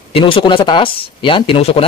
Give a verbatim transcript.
Tinusok ko na sa taas. Yan, tinusok ko na.